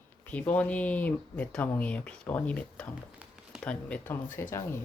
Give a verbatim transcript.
비버니 메타몽이에요. 비버니 메타몽. 일단 메타몽 세 장이에요.